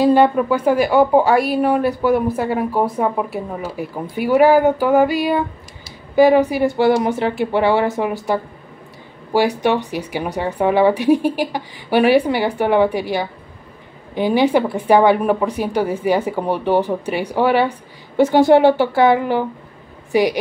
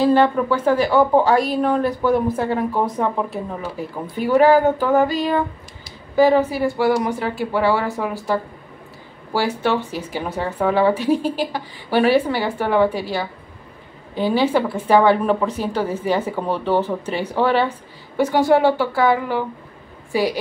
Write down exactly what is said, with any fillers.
En la propuesta de Oppo, ahí no les puedo mostrar gran cosa porque no lo he configurado todavía. Pero sí les puedo mostrar que por ahora solo está puesto, si es que no se ha gastado la batería. Bueno, ya se me gastó la batería en esta porque estaba al uno por ciento desde hace como dos o tres horas. Pues con solo tocarlo se